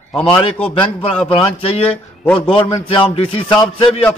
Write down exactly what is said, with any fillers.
हमारे को bank branch चाहिए और गवर्नमेंट से हम डीसी साहब से भी